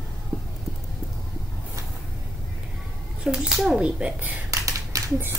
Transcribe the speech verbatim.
So I'm just gonna leave it. It's